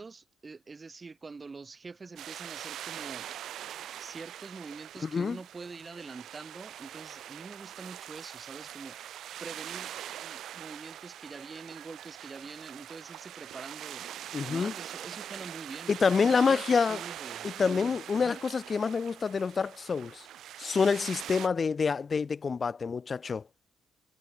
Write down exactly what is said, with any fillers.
es decir, cuando los jefes empiezan a hacer como ciertos movimientos que uh-huh. uno puede ir adelantando, entonces a mí me gusta mucho eso, ¿sabes? Como prevenir movimientos que ya vienen, golpes que ya vienen, entonces irse preparando. Uh-huh. Eso, eso suena muy bien. Y también la magia, y también una de las cosas que más me gusta de los Dark Souls son el sistema de, de, de, de combate, muchacho.